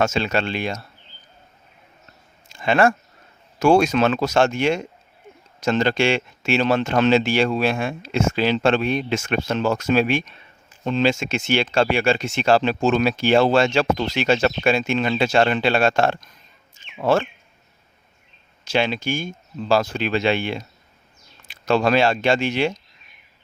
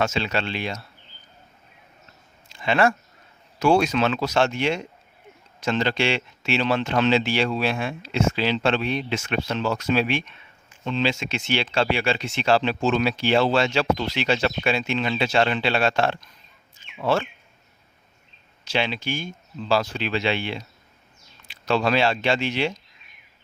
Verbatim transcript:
हासिल कर लिया, है ना। तो इस मन को साधिए। चंद्र के तीन मंत्र हमने दिए हुए हैं स्क्रीन पर भी, डिस्क्रिप्शन बॉक्स में भी। उनमें से किसी एक का भी अगर किसी का आपने पूर्व में किया हुआ है जप, तो उसी का जप करें तीन घंटे चार घंटे लगातार, और चैन की बांसुरी बजाइए। तो अब हमें आज्ञा दीजिए।